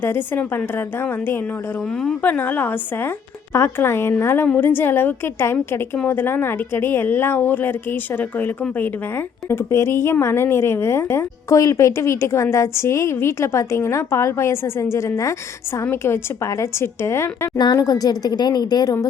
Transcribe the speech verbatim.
தரிசனம் பண்ணுறது தான் வந்து என்னோட ரொம்ப நாள் ஆசை. பார்க்கலாம், என்னால் முடிஞ்ச அளவுக்கு டைம் கிடைக்கும் போதெல்லாம் நான் அடிக்கடி எல்லா ஊரில் இருக்க ஈஸ்வரர் கோயிலுக்கும் போயிடுவேன். எனக்கு பெரிய மன நிறைவு. கோயில் போயிட்டு வீட்டுக்கு வந்தாச்சு. வீட்டில் பார்த்தீங்கன்னா பால் பாயசம் செஞ்சுருந்தேன், சாமிக்கு வச்சு படைச்சிட்டு நானும் கொஞ்சம் எடுத்துக்கிட்டேன். இன்றைக்கி ரொம்ப